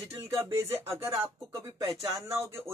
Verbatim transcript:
Digital का base है। अगर आपको कभी पहचानना हो कि